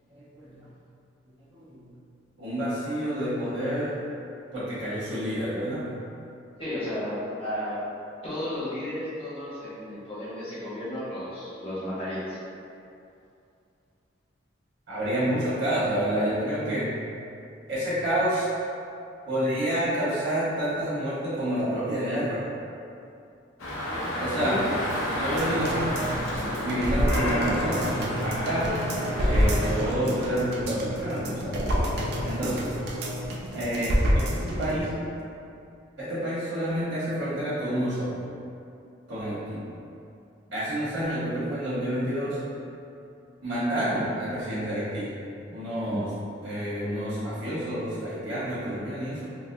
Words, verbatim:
Un vacío de poder porque cayó su líder, ¿verdad? Sí, o sea, a todos los líderes, todos en el poder de ese gobierno los, los matarías. Habría mucho caos, la verdad. Yo creo que ese caos podría causar tantas muertes como la propia guerra. O sea, yo me imagino viviendo en primera persona. Acá, eh, yo soy de República Dominicana, tú sabes. Entonces, eh, este país, este país solamente hace frontera con uno solo, con Haití. Hace unos años, creo que fue en dos mil veintidós, mataron al presidente de Haití, unos, eh, unos mafiosos haitianos y colombianos y eso.